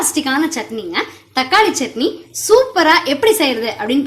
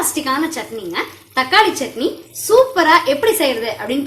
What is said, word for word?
ஃபேன்டாஸ்டிக்கான சட்னிங்க. தக்காளி சட்னி சூப்பரா எப்படி செய்யறது அப்படின்னு